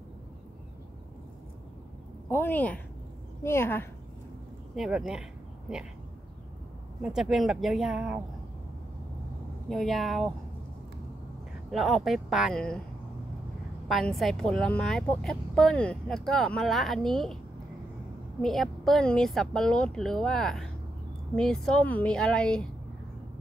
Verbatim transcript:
โอ้นี่ไงนี่ไงคะเนี่ยแบบเนี้ยเนี่ยมันจะเป็นแบบยาวๆยาวๆแล้วออกไปปั่นปั่นใส่ผลไม้พวกแอปเปิ้ลแล้วก็มะระอันนี้มีแอปเปิ้ลมีสับปะรดหรือว่ามีส้มมีอะไร